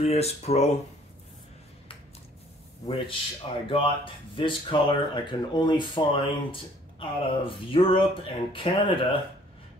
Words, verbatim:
Prius Pro, which I got this color. I can only find out of Europe and Canada.